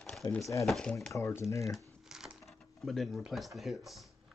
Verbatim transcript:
They just added point cards in there, but didn't replace the hits.